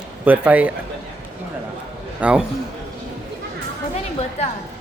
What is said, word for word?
เปิดไฟเอาไม่ได้เบิร์ดจ้ะ